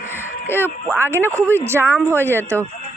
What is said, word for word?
আগে না খুবই জাম হয়ে যেত।